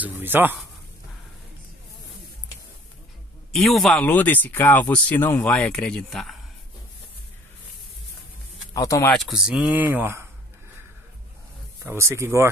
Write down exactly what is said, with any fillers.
Ó. E o valor desse carro você não vai acreditar. Automáticozinho, ó. Pra você que gosta